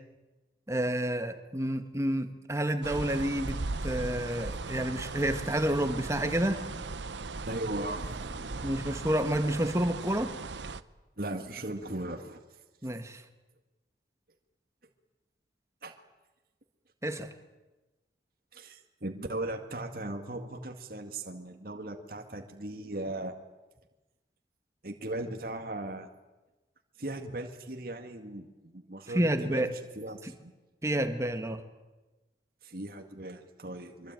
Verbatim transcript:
آه، م- م- هل الدولة دي بت آه، يعني مش هي في الاتحاد الأوروبي صح كده؟ ايوه. مش مشهورة ما- مش مشهورة بالكورة؟ لا في شرب كورة. ماشي. اسأل. الدولة بتاعتك هو فكر في سؤال السنة، الدولة بتاعتك دي آه، الجبال بتاعها فيها جبال كتير يعني، مشهورة فيها بالجبال عشان جبال. فيها. فيها جبال اه. فيها جبال طيب.